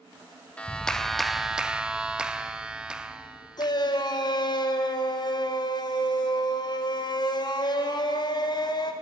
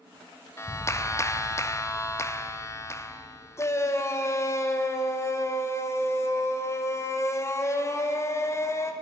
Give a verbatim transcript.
Gol!